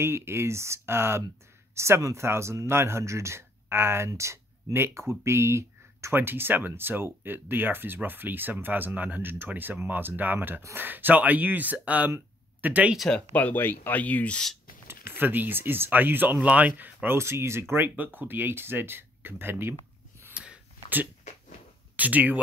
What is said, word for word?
is um, seven thousand nine hundred and Nick would be twenty-seven. So it, the Earth is roughly seven thousand nine hundred twenty-seven miles in diameter. So I use um, the data, by the way, I use for these is I use online. I also use a great book called the A to Z Compendium to to do